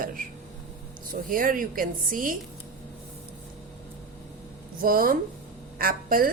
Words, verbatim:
So here you can see worm, apple,